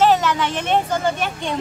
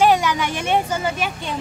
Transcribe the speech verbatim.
Tela, Nayeli, esos son los días que